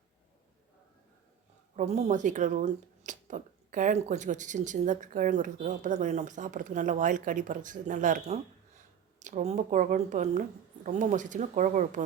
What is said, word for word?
ரொம்ப மசிக்கிறோம். இப்போ கிழங்கு கொஞ்சம் கொஞ்சம் சின்ன சின்னதாக கிழங்கு இருக்கும். அப்போ தான் கொஞ்சம் நம்ம சாப்பிட்றதுக்கு நல்லா வாயில் கடி பறச்சு நல்லாயிருக்கும். ரொம்ப குழ குழன்னு போகணும்னா ரொம்ப மசிச்சோம்னா குழ குழப்பு